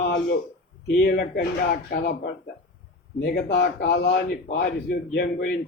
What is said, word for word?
వాళ్ళు కీలకంగా కనపడతాయి. మిగతా కాలాన్ని పారిశుద్ధ్యం గురించి